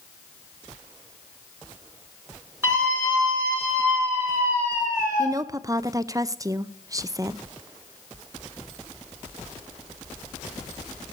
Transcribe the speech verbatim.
You know, Papa, that I trust you, she said.